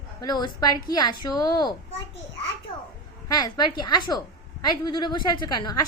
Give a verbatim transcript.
বলো স্পার্কি আসো। হ্যাঁ স্পার্কি আসো। আরে তুমি দূরে বসে আছো কেন?